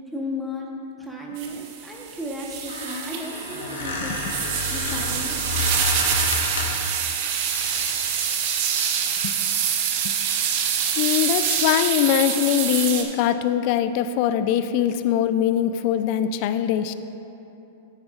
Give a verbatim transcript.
humor, kindness, and curiosity. I don't think we define. Mm, that's why imagining being a cartoon character for a day feels more meaningful than childish.